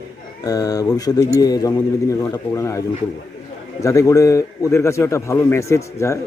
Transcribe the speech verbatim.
ভবিষ্যতে গিয়ে জন্মদিনের দিন এরকম একটা প্রোগ্রামের আয়োজন করব, যাতে করে ওদের কাছে একটা ভালো মেসেজ যায়।